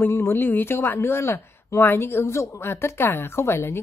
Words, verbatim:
Mình muốn lưu ý cho các bạn nữa là ngoài những ứng dụng à, tất cả không phải là những